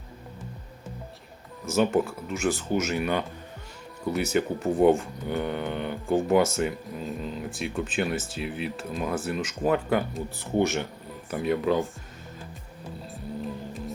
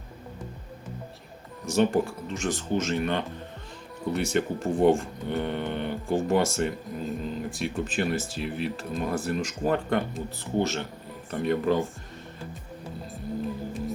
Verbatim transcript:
Запах дуже схожий на, колись я купував ковбаси ці копченості від магазину Шкварка. От схоже, там я брав